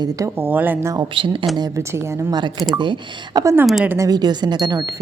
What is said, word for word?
ചെയ്തിട്ട് ഓൾ എന്ന option enable ചെയ്യാനും മറക്കരുതേ. അപ്പം നമ്മളിടുന്ന വീഡിയോസിൻ്റെയൊക്കെ നോട്ടിഫിക്കേഷൻ